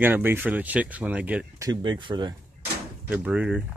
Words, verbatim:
Gonna be for the chicks when they get too big for the, the brooder.